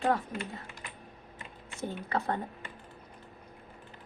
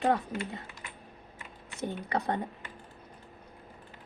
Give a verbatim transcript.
Tuhaf mıydı? Senin kafanı.